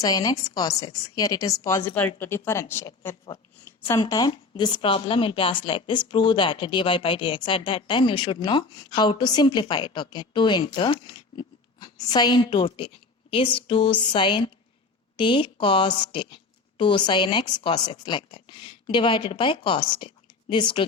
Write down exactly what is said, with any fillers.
sin x cos x. Here it is possible to differentiate. Therefore, sometime this problem will be asked like this. Prove that dy by dx. At that time you should know how to simplify it. Okay, two into sin two t is two sin t cos t. two sin x cos x, like that, divided by cos t. These two